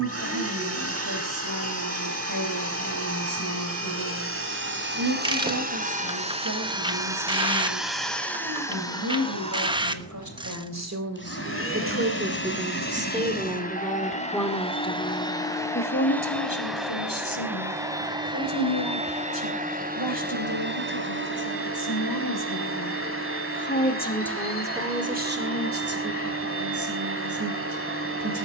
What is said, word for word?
persone credono nell'ennesimo potere. L'università questa ricerca insegna incredibly working across generations. The troopers begin to speed along the road one after the other. Before Natasha had finished singing, what a new picture rushed into her head that someone was leaving. Hard sometimes, but I was ashamed to be happy when someone was not.